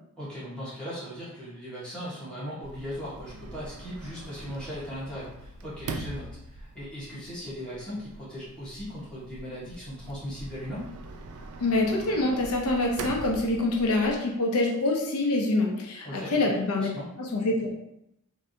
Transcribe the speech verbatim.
OK, donc dans ce cas-là, ça veut dire que les vaccins, ils sont vraiment obligatoires, quoi. Je peux pas skip juste parce que mon chat est à l'intérieur. OK, je note. Et est-ce que tu sais s'il y a des vaccins qui protègent aussi contre des maladies qui sont transmissibles à l'humain? Mais totalement, tu as certains vaccins, comme celui contre la rage, qui protègent aussi les humains. OK, Après, la plupart des effectivement. vaccins sont faits pour